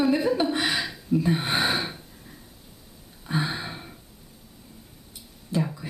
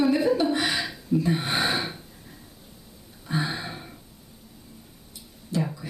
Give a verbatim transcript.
Вот это, да. Дякую.